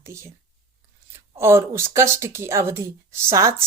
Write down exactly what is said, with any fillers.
है और उस कष्ट की अवधि सात